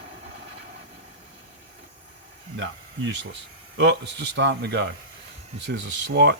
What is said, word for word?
No, useless. Oh, it's just starting to go. It says a slight